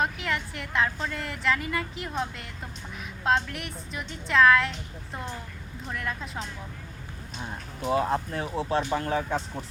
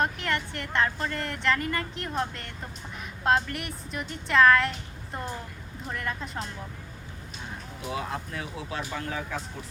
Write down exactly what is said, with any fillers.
বাকি আছে, তারপরে জানি না কি হবে। তো পাবলিশ যদি চায় তো ধরে রাখা সম্ভব। হ্যাঁ, তো আপনি ওপার বাংলার কাজ করছেন।